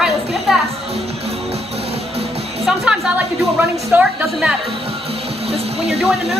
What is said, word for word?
All right, let's get it fast. Sometimes I like to do a running start, doesn't matter. Just when you're doing the move,